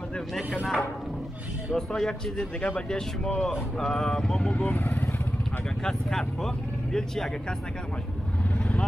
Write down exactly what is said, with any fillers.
نکنه. دوستا یک چیز دیگه برای شما ما میگم اگر کس کرد خب دل چی اگر کس نکنه